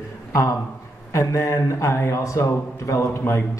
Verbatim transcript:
Um, and then I also developed my